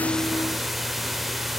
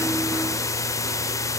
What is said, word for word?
(no speech)